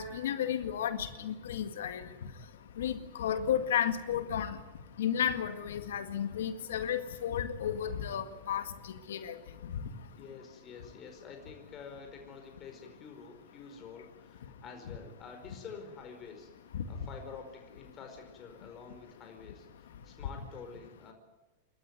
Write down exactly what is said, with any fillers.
been a very large increase. I read cargo transport on inland waterways has increased several fold over the past decade, I think. Yes, yes, yes. I think uh, technology plays a huge, ro- huge role as well. Uh, digital highways, uh, fiber optic infrastructure along with highways, smart tolling,